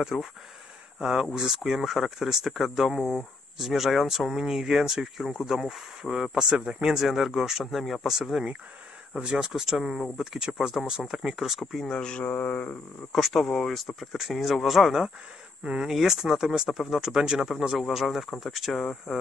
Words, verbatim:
metrów uzyskujemy charakterystykę domu zmierzającą mniej więcej w kierunku domów pasywnych, między energooszczędnymi a pasywnymi, w związku z czym ubytki ciepła z domu są tak mikroskopijne, że kosztowo jest to praktycznie niezauważalne. Jest natomiast na pewno, czy będzie na pewno zauważalne w kontekście